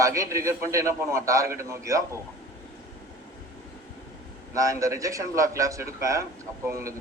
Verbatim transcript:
Again trigger பண்ணிட்டு என்ன பண்ணுவான், டார்கெட்டை நோக்கி தான் போவான். நான் இந்த ரிஜெக்ஷன் பிளாக் கிளாஸ் எடுப்பேன், அப்போ உங்களுக்கு